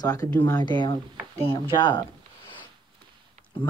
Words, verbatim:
so I could do my damn, damn job.